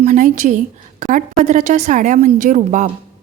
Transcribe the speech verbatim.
म्हणायची काठपदराच्या साड्या म्हणजे रुबाब.